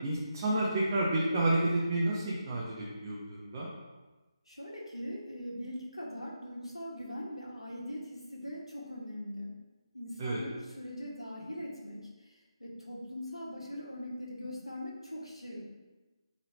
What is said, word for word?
İnsanlar tekrar birlikte hareket etmeye nasıl ikna edilebiliyor bu durumda? Şöyle ki, eee, bilgi kadar duygusal güven ve aidiyet hissi de çok önemli. Evet. İnsanları sürece dâhil etmek ve toplumsal başarı örnekleri göstermek çok işe yarıyor.